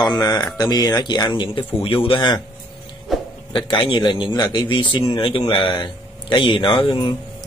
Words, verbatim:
con Artemia nó chỉ ăn những cái phù du thôi ha. Tất cả như là những là cái vi sinh, nói chung là cái gì nó